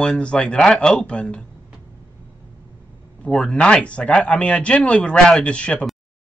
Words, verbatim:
ones like that I opened were nice. Like I, I mean, I generally would rather just ship them